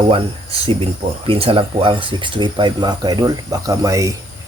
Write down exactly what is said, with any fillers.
one seven four. Pinsa lang po ang six three five mga ka-idol. Baka may